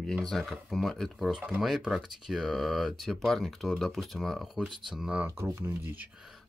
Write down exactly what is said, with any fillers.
Я не знаю, как по, это просто по моей практике, те парни, кто, допустим, охотится на крупную дичь.